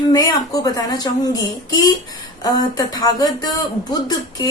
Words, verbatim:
मैं आपको बताना चाहूंगी कि तथागत बुद्ध के